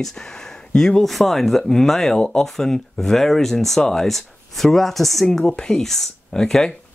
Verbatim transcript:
you will find that mail often varies in size throughout a single piece, okay?